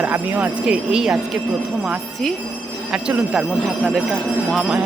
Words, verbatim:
আর আমিও আজকে এই আজকে প্রথম আসছি, আর চলুন তার মধ্যে আপনাদেরকে মহামায়া